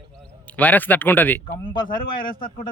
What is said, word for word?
virus తట్టుకుంటది compulsory virus తట్టుకుంటది